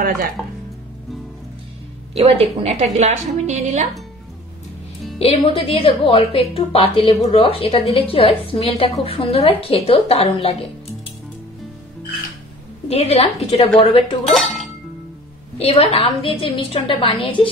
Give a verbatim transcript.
করা যাক। এবার দেখুন একটা গ্লাস আমি নিয়ে নিলাম, এর মধ্যে দিয়ে দেবো অল্প একটু পাতিলেবুর রস। এটা দিলে কি হয়, স্মেলটা খুব সুন্দর হয়, খেতেও দারুণ লাগে। দিয়ে দিলাম কিছুটা বরফের টুকরো। এবার আম দিয়ে যে মিশ্রণটা বানিয়েছি